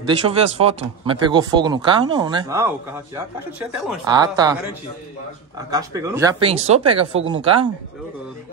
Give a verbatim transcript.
Deixa eu ver as fotos. Mas pegou fogo no carro, não, né? Não, o carro tinha, a caixa tinha até longe. Ah, tá. A caixa pegando Já fogo. Pensou pegar fogo no carro? Eu, eu...